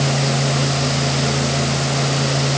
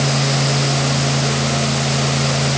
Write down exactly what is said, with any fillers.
(no speech)